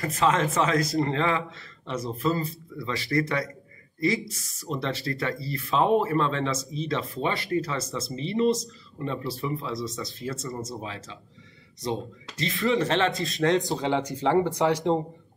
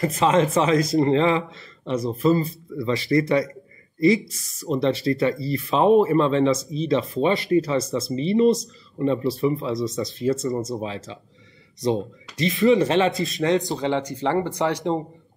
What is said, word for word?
Zahlzeichen, ja, also fünf, was steht da? X und dann steht da I V. Immer wenn das I davor steht, heißt das Minus und dann plus fünf, also ist das vierzehn und so weiter. So, die führen relativ schnell zu relativ langen Bezeichnungen